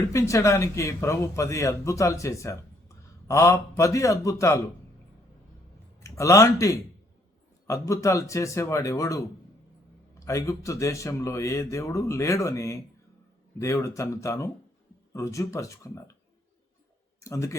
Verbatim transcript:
విడిపించడానికి ప్రభు పది అద్భుతాలు చేశారు. ఆ పది అద్భుతాలు, అలాంటి అద్భుతాలు చేసేవాడు ఎవడు ఐగుప్తు దేశంలో ఏ దేవుడు లేడు అని దేవుడు తను తాను రుజువుపరుచుకున్నారు. అందుకే